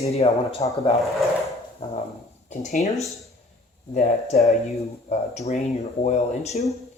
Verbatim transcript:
video I want to talk about um, containers that uh, you uh, drain your oil into.